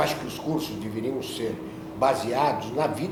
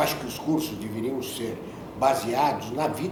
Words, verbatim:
Acho que os cursos deveriam ser baseados na vida